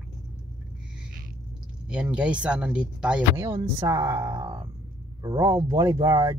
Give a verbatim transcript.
Ayan guys, ah, nandito tayo ngayon sa Raw Boulevard